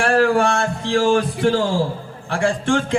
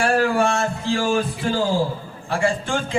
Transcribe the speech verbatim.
वासियों सुनो, अगस्तुस